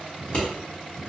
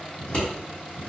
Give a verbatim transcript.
(no speech)